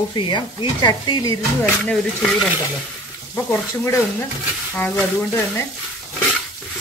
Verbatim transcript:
Of ചെയ്യാം. ഈ ചട്ടിയിലിരുന്ന് തന്നെ ഒരു ചൂടുണ്ടല്ലോ, അപ്പോൾ കുറച്ചും കൂടെ ഒന്ന് ആകും. അതുകൊണ്ട് തന്നെ